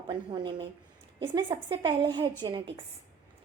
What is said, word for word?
Open होने में। इसमें सबसे पहले है जेनेटिक्स।